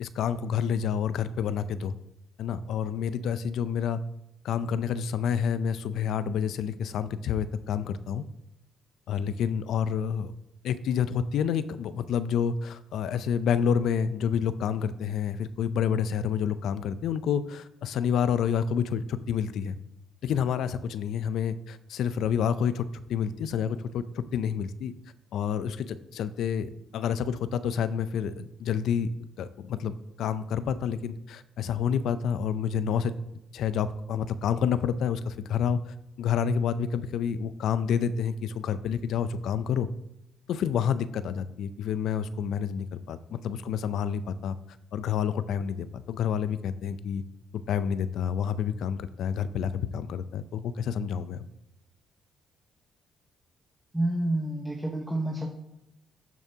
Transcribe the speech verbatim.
इस काम को घर ले जाओ और घर पे बना के दो, है ना? और मेरी तो ऐसी जो मेरा काम करने का जो समय है, मैं सुबह आठ बजे से लेके शाम के छह बजे तक काम करता हूँ। अ, लेकिन और एक चीज़ होती है ना कि क मतलब जो अ, ऐसे बैंगलोर में जो भी लोग काम करते हैं, फिर कोई बड़े-बड़े शहरों में जो लोग काम करते हैं, उनको शनिवार और रविवार को भी छु छुट्टी मिलती है। लेकिन हमारा ऐसा कुछ नहीं है, हमें सिर्फ़ रविवार को ही छु छुट्टी मिलती है, शनिवार को छु छु छुट्टी नहीं मिलती। और उसके च चलते अगर ऐसा कुछ होता तो शायद मैं फिर जल्दी क मतलब काम कर पाता, लेकिन ऐसा हो नहीं पाता और मुझे नौ से छह जॉब अ, मतलब काम करना पड़ता है, उसके बाद फिर घर आओ। घर आने के बाद भी कभी-कभी वो काम दे देते हैं कि इसको घर पे लेके जाओ, इसको काम करो। तो फिर वहाँ दिक्कत आ जाती है कि फिर मैं उसको मैनेज नहीं कर पाता, मतलब उसको मैं सँभाल नहीं पाता और घरवालों को टाइम नहीं दे पाता। तो घरवाले भी कहते हैं कि तू टाइम नहीं देता, वहाँ पे भी काम करता है, घर पे लाके भी काम करता है। तो उनको कैसे समझाऊँ मैं अब? हुँ, देखिए बिल्कुल मैं सब